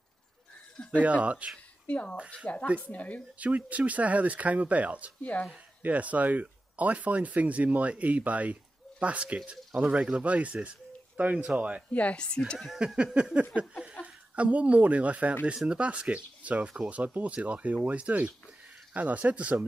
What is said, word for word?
The arch. The arch, yeah, that's the, new. Should we, should we say how this came about? Yeah. Yeah, so I find things in my eBay basket on a regular basis, don't I? Yes, you do. And one morning I found this in the basket, so of course I bought it like I always do. And I said to somebody,